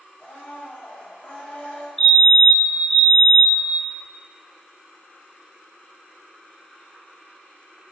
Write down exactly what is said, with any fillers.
(no speech)